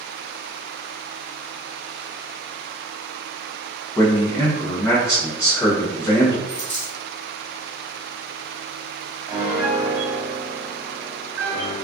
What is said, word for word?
When the Emperor Maximus heard of the Vandals,